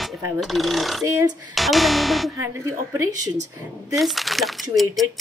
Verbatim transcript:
If I was dealing with sales, I was unable to handle the operations. This fluctuated